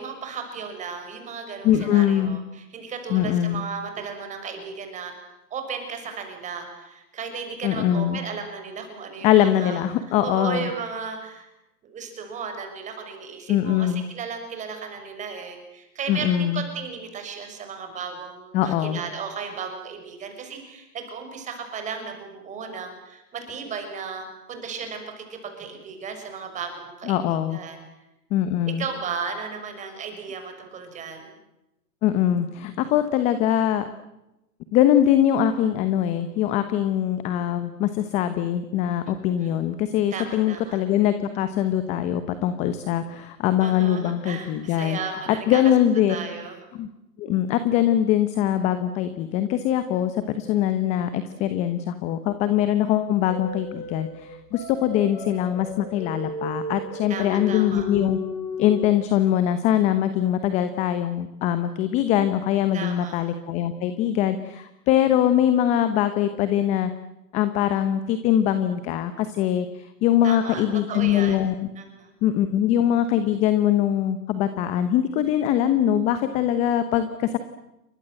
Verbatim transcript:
Mga pahapyaw lang, yung mga gano'ng senaryo. Mm. Hindi katulad sa Mm. mga matagal mo ng kaibigan na open ka sa kanila. Kahit na hindi ka na mag-open, Mm. alam na nila kung ano yung Alam na mga nila, oo, oo. yung mga gusto mo, alam nila kung ano iniisip mo kasi Mm. kilalang kilala ka na nila, eh. Kaya meron din Mm. konting limitasyon sa mga bagong Oo. kakilala o kaya bagong kaibigan kasi nag-uumpisa ka pa lang na bumuo ng matibay na pundasyon ng pakikipagkaibigan sa mga bagong Oo. kaibigan. Ikaw Mm. ba, ano naman ang idea mo tungkol diyan? Mm. Ako talaga, gano'n din yung aking ano, eh, yung aking, ah, masasabi na opinyon. Kasi sa Tama, tingin ko tama. talaga nagkakasundo tayo patungkol sa, ah, mga Mm. lubang kaibigan Masaya ako na at gano'n nagkakasundo din tayo. mm, at gano'n din sa bagong kaibigan. Kasi ako sa personal na eksperyensya ko, kapag meron akong bagong kaibigan, gusto ko din silang mas makilala pa at siyempre Tama, andun tama. din yung intensyon mo na sana maging matagal tayong, ah, magkaibigan o kaya maging Tama. matalik tayong kaibigan. Pero may mga bagay pa din na, ah, parang titimbangin ka kasi yung mga Tama, totoo kaibigan mo 'yan. nung Mhm. mm, yung mga kaibigan mo nung kabataan, hindi ko din alam 'no, bakit talaga 'pag kasa